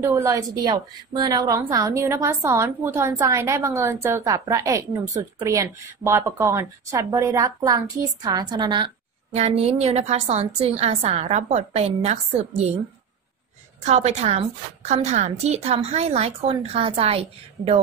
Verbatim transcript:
ดูเลยทีเดียวเมื่อนักร้องสาวนิวนภสรภูธรใจได้บังเอิญเจอกับพระเอกหนุ่มสุดเกรียนบอยปกรณ์ฉัตรบริรักษ์กลางที่สาธารณะงานนี้นิวนภสรจึงอาสารับบทเป็นนักสืบหญิงเข้าไปถามคำถามที่ทำให้หลายคนคาใจโดย